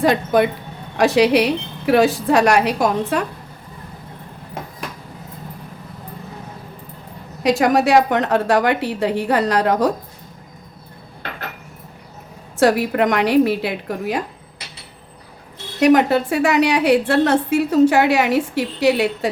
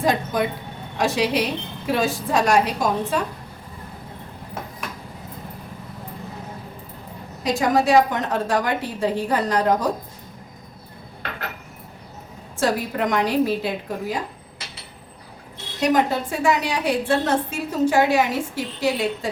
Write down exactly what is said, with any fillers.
झटपट असे हे क्रश झाला आहे कॉर्नचा. ह्याच्यामध्ये आपण अर्धा वाटी दही घालणार आहोत. चवीप्रमाणे मीठ ॲड करूया. हे मटरचे दाणे आहेत, जर नसतील तुमच्याकडे आणि स्किप केलेत तर